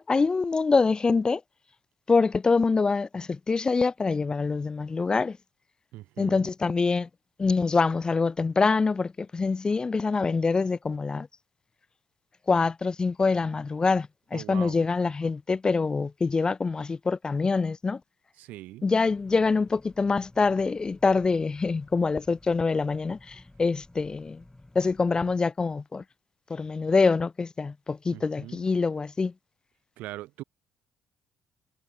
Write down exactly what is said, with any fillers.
hay un mundo de gente porque todo el mundo va a surtirse allá para llevar a los demás lugares. Ujú. Entonces también nos vamos algo temprano porque pues en sí empiezan a vender desde como las cuatro o cinco de la madrugada. Oh, Es cuando wow. llega la gente, pero que lleva como así por camiones, ¿no? Sí. Ya llegan un poquito más tarde, tarde como a las ocho o nueve de la mañana, este, los que compramos ya como por, por menudeo, ¿no? Que es ya poquito de Ujú. aquí o así. Claro. ¿Tú